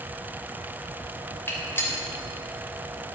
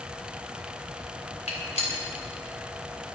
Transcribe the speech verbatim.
(no speech)